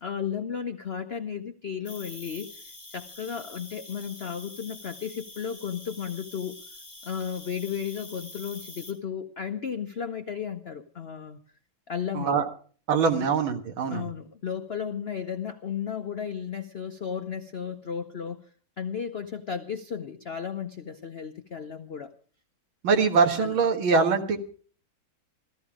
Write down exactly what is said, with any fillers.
ఆ అల్లంలోని ఘాటనేది టీలో వెళ్ళి చక్కగా అంటే మనం తాగుతున్న ప్రతి సిప్‌లో గొంతు మండుతూ ఆహ్, వేడి వేడిగా గొంతులోంచి దిగుతూ యాంటీ ఇన్‌ఫ్లమేటరీ అంటారు. ఆహ్, ఆ! అల్లంని. అల్లంని. అవునండి. అవునండి. అవును. లోపల ఉన్న ఏదన్నా ఉన్నా గూడా ఇల్‌నెస్, సోర్‌నెస్ థ్రోట్‌లో అన్నీ కొంచెం తగ్గిస్తుంది. చాలా మంచిదసలు హెల్త్‌కి అల్లం గూడా. మరి ఈ వర్షంలో ఈ అల్లం టీ